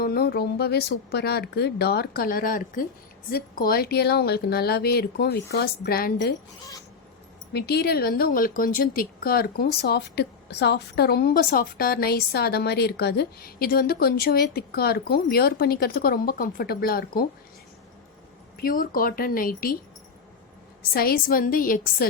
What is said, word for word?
இன்னும் ரொம்பவே சூப்பராக இருக்குது, டார்க் கலராக இருக்குது. ஜிப் குவாலிட்டியெல்லாம் உங்களுக்கு நல்லாவே இருக்கும். விகாஸ் பிராண்டு. மெட்டீரியல் வந்து உங்களுக்கு கொஞ்சம் திக்காக இருக்கும். சாஃப்ட்டு சாஃப்டாக ரொம்ப சாஃப்டாக நைஸாக அதை மாதிரி இருக்காது. இது வந்து கொஞ்சமே திக்காக இருக்கும். வியர் பண்ணிக்கிறதுக்கு ரொம்ப கம்ஃபர்டபுளாக இருக்கும். Pure cotton nightie. சைஸ் வந்து எக்ஸல்.